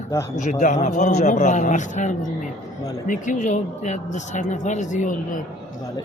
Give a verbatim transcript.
ده ده نفر وجا برا نفر بله نیکی وجا ده سر نفر زیاد بله